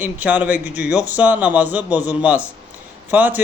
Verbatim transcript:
imkanı ve gücü yoksa namazı bozulmaz. Fatiha